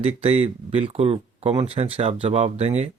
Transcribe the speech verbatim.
दिखते ही बिल्कुल common sense से आप जवाब देंगे